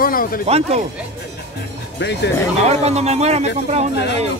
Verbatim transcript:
¿Cuánto? veinte. Ahora cuando me muera me compras una de ellos.